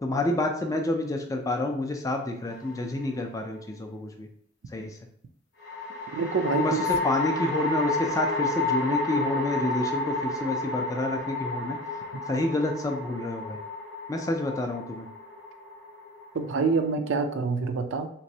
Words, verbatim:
तुम्हारी बात से मैं जो भी जज कर पा रहा हूँ मुझे साफ दिख रहा है, तुम जज ही नहीं कर पा रहे हो चीज़ों को कुछ भी सही से। देखो भाई, तुम बस उसे पाने की होड़ में और उसके साथ फिर से जुड़ने की होड़ में, रिलेशन को फिर से वैसे बरकरार रखने की होड़ में सही गलत सब भूल रहे हो भाई। मैं सच बता रहा हूँ तुम्हें। तो भाई अब मैं क्या करूं फिर बताओ।